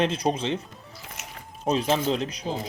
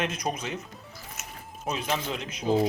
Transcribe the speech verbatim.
Çok zayıf. O yüzden böyle bir şey oldu.